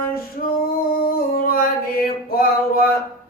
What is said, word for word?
سورة اقرأ